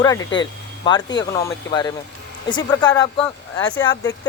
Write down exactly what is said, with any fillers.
पूरा डिटेल भारतीय इकोनॉमिक के बारे में। इसी प्रकार आपका ऐसे आप देखते